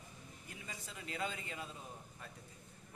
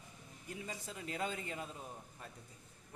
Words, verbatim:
ಇನ್ಮೇಲೆ ಸರ್ ನೀರಾವರಿಗೆ ಏನಾದರೂ ಆದ್ಯತೆ